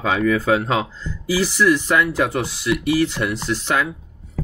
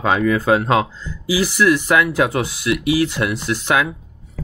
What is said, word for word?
把它约分哈，一四三叫做十一乘十三。